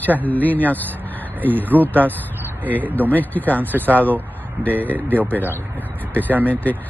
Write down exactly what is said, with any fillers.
Muchas líneas y rutas eh, domésticas han cesado de, de operar, especialmente